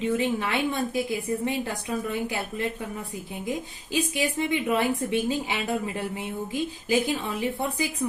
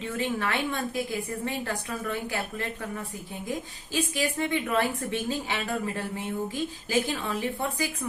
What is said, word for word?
During nine month के cases में interest on drawing calculate करना सीखेंगे। इस केस में भी ड्राइंग्स बिगिनिंग, एंड और मिडल में होगी, लेकिन ओनली फॉर सिक्स